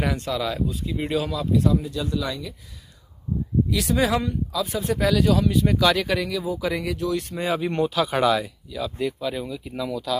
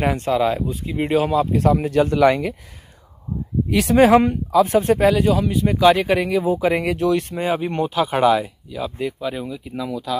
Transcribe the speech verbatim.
Friends आ रहा है, उसकी वीडियो हम आपके सामने जल्द लाएंगे। इसमें हम अब सबसे पहले जो हम इसमें कार्य करेंगे वो करेंगे जो इसमें अभी मोथा खड़ा है, ये आप देख पा रहे होंगे कितना मोथा